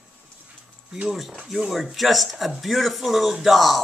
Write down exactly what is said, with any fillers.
You, you were just a beautiful little doll.